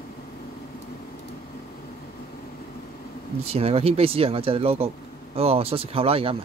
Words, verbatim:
以前係個謙卑市場嗰隻 logo 嗰個鎖匙扣啦，而家唔係。